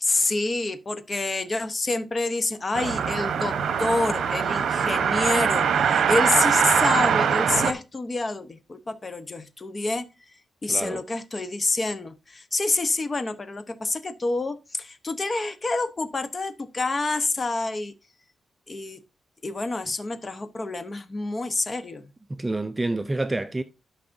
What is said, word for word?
Sí, porque ellos siempre dicen, ay, el doctor, el ingeniero, él sí sabe, él sí ha estudiado. Disculpa, pero yo estudié y sé lo Claro. que estoy diciendo. Sí, sí, sí, bueno, pero lo que pasa es que tú, tú tienes que ocuparte de tu casa y, y, y bueno, eso me trajo problemas muy serios. Lo entiendo. Fíjate, aquí.